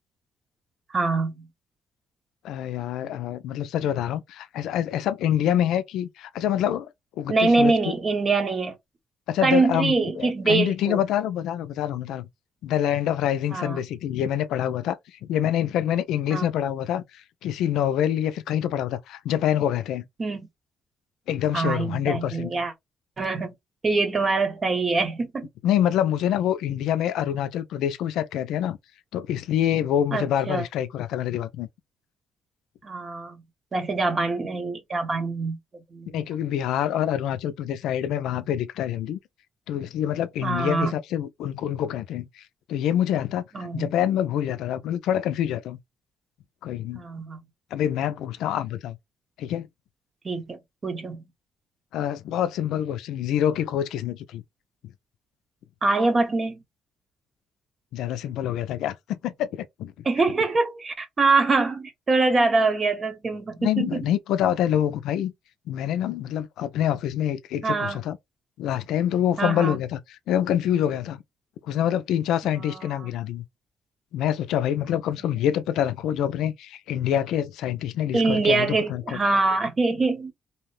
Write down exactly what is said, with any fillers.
हाँ। अ, यार अ, मतलब सच बता रहा हूँ। ऐसा ऐसा ऐसा इंडिया में है कि अच्छा मतलब उगते नहीं नहीं सूरज नहीं को। नहीं, इंडिया नहीं है। अच्छा द कंट्री, किस कंट्री, देश ठीक है, को। बता रहा हूँ बता रहा हूँ बता रहा हूँ बता रहा हूँ। The land of rising sun हाँ बेसिकली, ये मैंने पढ़ा हुआ था। ये मैंने इनफैक्ट मैंने इंग्लिश में हाँ। पढ़ा हुआ था, किसी नॉवेल या फिर कहीं तो पढ़ा हुआ था। जापान को कहते हैं। हम्म। एकदम हाँ श्योर हूँ, हंड्रेड परसेंट। एग्जैक्टली यार। ये तुम्हारा सही है। नहीं मतलब मुझे ना वो इंडिया में अरुणाचल प्रदेश को भी शायद कहते हैं ना, तो इसलिए वो मुझे बार अच्छा। बार स्ट्राइक हो रहा था मेरे दिमाग में। हाँ। वैसे जापान नहीं, जापान नहीं। नहीं क्योंकि बिहार और अरुणाचल प्रदेश साइड में वहां पे दिखता है जल्दी, तो इसलिए मतलब इंडिया के हाँ हिसाब से उनको उनको कहते हैं। तो ये मुझे आता। हाँ जापान में भूल जाता था, मतलब थोड़ा कंफ्यूज जाता हूँ। कोई नहीं। हाँ हाँ। अभी मैं पूछता हूँ, आप बताओ। ठीक है। ठीक है, पूछो। अ, बहुत सिंपल क्वेश्चन, जीरो की खोज किसने की थी? आर्यभट्ट ने। ज्यादा सिंपल हो गया था क्या? हाँ हाँ, थोड़ा ज्यादा हो गया था नहीं सिंपल। नहीं पता होता है लोगों को भाई। मैंने ना मतलब अपने ऑफिस में एक एक से पूछा हाँ था लास्ट टाइम, तो वो हाँ फंबल हो हाँ गया था, एकदम कंफ्यूज हो गया था। उसने मतलब तीन चार साइंटिस्ट के नाम हाँ। गिना दिए। मैं सोचा भाई मतलब कम से कम ये तो पता रखो, जो अपने इंडिया के साइंटिस्ट ने डिस्कवर किया इंडिया वो तो के। पता रखो। हाँ।